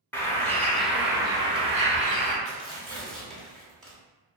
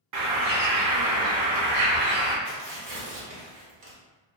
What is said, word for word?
(no speech)